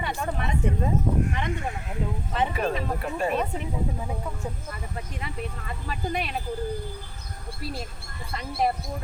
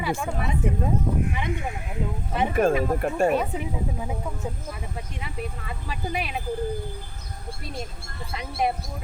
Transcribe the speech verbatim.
அதோட மறந்துடணும். அதை பற்றி தான் பேசணும். அது மட்டும்தான் எனக்கு ஒரு ஒப்பீனியன். சண்டை போடு